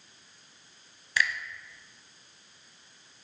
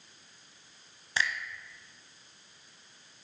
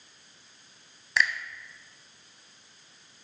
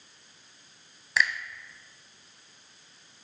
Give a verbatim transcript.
(no speech)